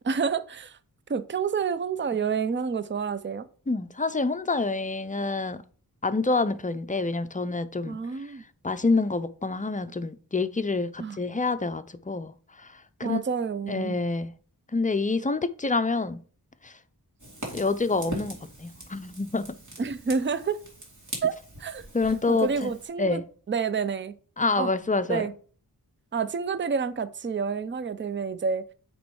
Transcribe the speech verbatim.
그 평소에 혼자 여행하는 거 좋아하세요? 음, 사실 혼자 여행은 안 좋아하는 편인데, 왜냐면 저는 좀 아, 맛있는 거 먹거나 하면 좀 얘기를 같이 아, 해야 돼가지고. 근, 맞아요. 예. 근데 이 선택지라면 여지가 없는 것 같네요. 그럼 아, 또, 제, 그리고 예. 친구, 네네네. 아, 어, 말씀하셔요. 네. 아, 친구들이랑 같이 여행하게 되면 이제